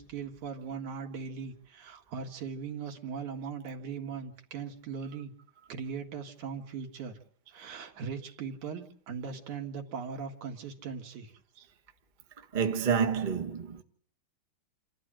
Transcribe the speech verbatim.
skill for one hour daily or saving a small amount every month can slowly create a strong future. Rich people understand the power of consistency. Exactly.